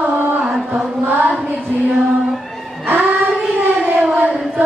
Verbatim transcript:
عطا الله متيو